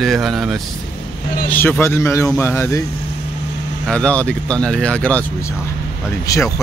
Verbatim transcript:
انا مس شوف هذه المعلومه هذه، هذا غادي قطعنا عليها كراسوي صح، غادي نمشيو.